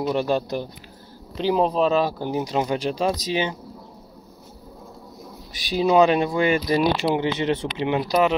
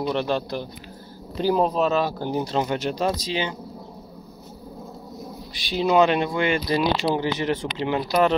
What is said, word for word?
singură dată primăvara, când intră în vegetație și nu are nevoie de nicio îngrijire suplimentară.